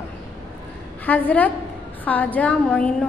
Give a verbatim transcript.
Hazrat Khwaja Moinuddin